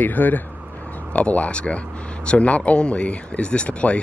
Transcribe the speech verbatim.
statehood of Alaska. So not only is this the place